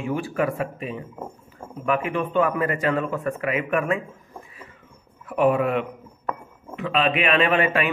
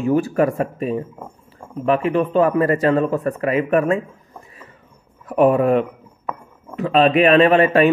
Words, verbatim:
Use कर सकते हैं। बाकी दोस्तों आप मेरे चैनल को सब्सक्राइब कर लें और आगे आने वाले टाइम